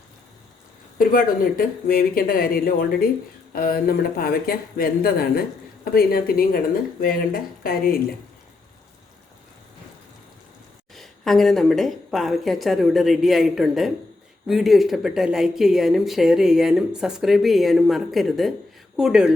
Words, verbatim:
ഒരുപാടൊന്നും ഇട്ട് വേവിക്കേണ്ട കാര്യമില്ല. ഓൾറെഡി നമ്മുടെ പാവയ്ക്ക വെന്തതാണ്. അപ്പോൾ ഇതിനകത്ത് ഇനിയും കിടന്ന് വേകേണ്ട കാര്യമില്ല. അങ്ങനെ നമ്മുടെ പാവയ്ക്ക അച്ചാർ ഇവിടെ റെഡി ആയിട്ടുണ്ട്. വീഡിയോ ഇഷ്ടപ്പെട്ടാൽ ലൈക്ക് ചെയ്യാനും ഷെയർ ചെയ്യാനും സബ്സ്ക്രൈബ് ചെയ്യാനും മറക്കരുത്. കൂടെയുള്ള